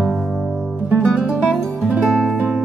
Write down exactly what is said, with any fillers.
(no speech)